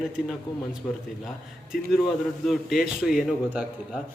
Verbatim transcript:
ತಿನ್ನೋಕ್ಕೂ ಮನಸ್ಸು ಬರ್ತಿಲ್ಲ, ತಿಂದರೂ ಅದರದ್ದು ಟೇಸ್ಟು ಏನೂ ಗೊತ್ತಾಗ್ತಿಲ್ಲ.